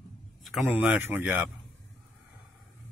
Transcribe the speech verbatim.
It's Cumberland National Gap.